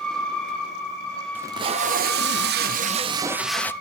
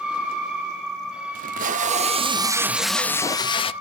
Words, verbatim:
(no speech)